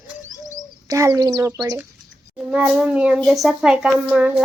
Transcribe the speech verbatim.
ઢાલવી ન પડે. મારી મમ્મી આમ જો સફાઈ કામમાં